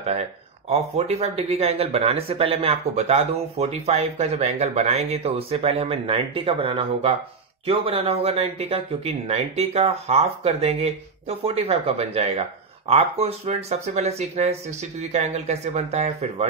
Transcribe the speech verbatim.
है। और पैंतालीस डिग्री का एंगल बनाने से पहले मैं आपको बता दूं, पैंतालीस का जब एंगल बनाएंगे तो उससे पहले हमें नब्बे का बनाना होगा। क्यों बनाना होगा नब्बे का? क्योंकि नब्बे का हाफ कर देंगे तो पैंतालीस का बन जाएगा। आपको स्टूडेंट सबसे पहले सीखना है साठ डिग्री का एंगल कैसे बनता है, फिर